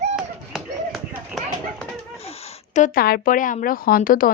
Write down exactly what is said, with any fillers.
তো তারপরে আমরা হন্তদন্ত